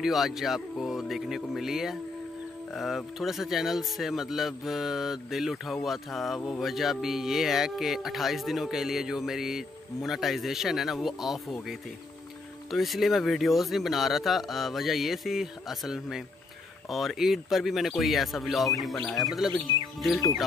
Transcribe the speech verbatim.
Video आज आपको देखने को मिली है। थोड़ा सा चैनल से मतलब दिल उठा हुआ था। वो वजह भी ये है कि अट्ठाईस दिनों के लिए जो मेरी मोनेटाइजेशन है ना वो ऑफ हो गई थी, तो इसलिए मैं वीडियोस नहीं बना रहा था। वजह ये थी असल में, और ईद पर भी मैंने कोई ऐसा व्लॉग नहीं बनाया, मतलब दिल टूटा।